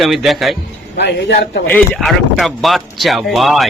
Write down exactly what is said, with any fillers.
আমি দেখাই ভাই, এই যে আরেকটা এই যে আরেকটা বাচ্চা ভাই।